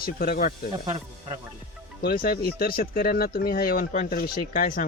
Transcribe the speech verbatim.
फरक वाटतोय? फरक फरक वाटला. कोळी साहेब, इतर शेतकऱ्यांना तुम्ही ह्या ए वन पॉइंटर विषयी काय सांगू